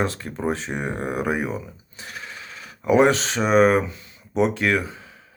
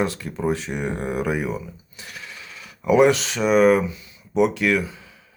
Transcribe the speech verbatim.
і прочі райони. Але ж поки